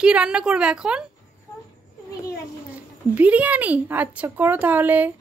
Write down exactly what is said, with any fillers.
কি রান্না করবে এখন? বিরিয়ানি। বিরিয়ানি, আচ্ছা করো তাহলে।